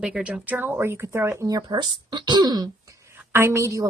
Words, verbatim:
bigger junk journal, or you could throw it in your purse. I made you a